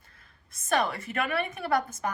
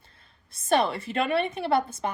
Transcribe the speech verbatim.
So if you don't know anything about the spa,